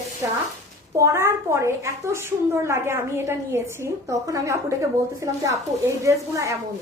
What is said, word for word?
পরার পরে এত সুন্দর লাগে, আমি এটা নিয়েছি। তখন আমি আপুটাকে বলতেছিলাম যে আপু এই ড্রেসগুলো এমন,